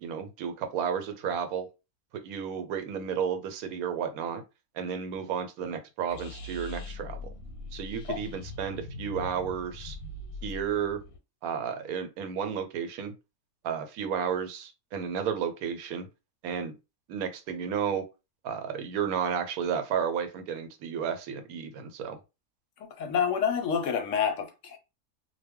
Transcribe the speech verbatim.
you know, do a couple hours of travel, put you right in the middle of the city or whatnot, and then move on to the next province to your next travel. So you could even spend a few hours here uh, in, in one location, uh, a few hours in another location, and next thing you know, uh, you're not actually that far away from getting to the U S e- even. So, Okay. Now, when I look at a map of